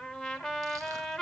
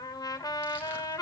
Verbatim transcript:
(no speech)